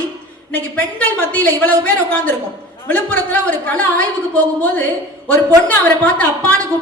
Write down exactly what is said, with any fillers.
இன்னைக்கு பெண்கள் மத்தியில இவ்வளவு பேர் உட்கார்ந்து இருக்கும். விழுப்புரத்துல ஒரு கள ஆய்வுக்கு போகும்போது ஒரு பொண்ணு அவரை பார்த்து அப்பான்னு